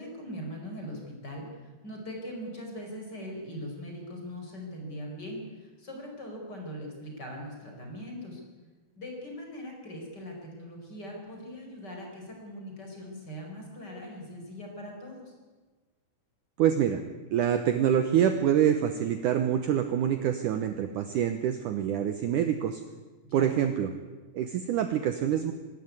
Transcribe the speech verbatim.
con mi hermano en el hospital, noté que muchas veces él y los médicos no se entendían bien, sobre todo cuando le explicaban los tratamientos. ¿De qué manera crees que la tecnología podría ayudar a que esa comunicación sea más clara y sencilla para todos? Pues mira, la tecnología puede facilitar mucho la comunicación entre pacientes, familiares y médicos. Por Ya, ejemplo, existen aplicaciones